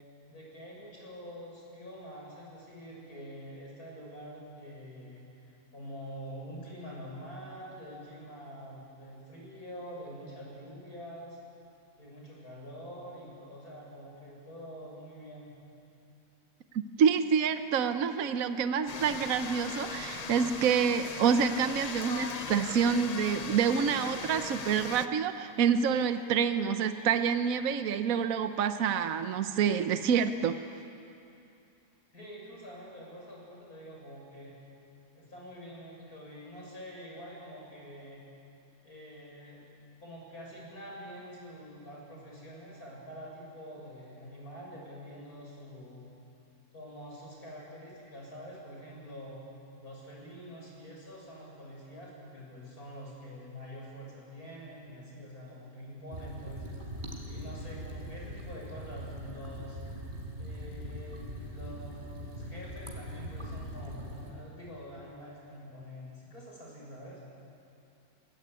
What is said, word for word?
de que hay muchos biomas, es decir, que está el lugar eh, como un clima normal, el clima del frío, de muchas lluvias, de mucho calor, y, o sea, como que todo muy bien. Sí, cierto, ¿no? Y lo que más está gracioso es que, o sea, cambias de una estación de, de una a otra súper rápido en solo el tren, o sea, está ya en nieve y de ahí luego, luego pasa, no sé, el desierto. Sí, justamente por eso, por eso te digo como que está muy bien hecho y no sé, igual como que eh, como que asignar bien su- las profesiones a cada tipo de animal dependiendo su como sus características, ¿sabes? Por ejemplo, los felinos y eso son los policías porque pues son los que mayor fuerza tienen y así, o sea, como que imponen pues. Y no sé, como que ese tipo de cosas. Los, eh, los jefes también pues son como, ah, digo, animales como imponentes y cosas así, ¿sabes?